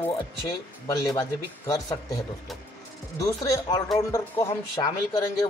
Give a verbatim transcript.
वो अच्छे बल्लेबाजी भी कर सकते हैं दोस्तों। दूसरे ऑलराउंडर को हम शामिल करेंगे,